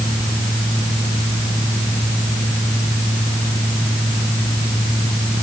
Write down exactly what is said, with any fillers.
(no speech)